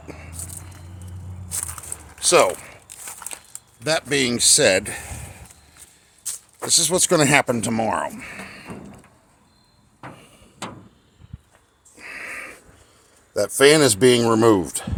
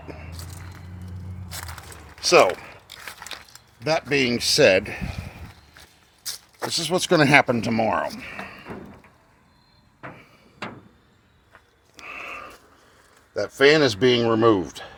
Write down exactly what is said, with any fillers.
So, that being said, this is what's going to happen tomorrow. That fan is being removed.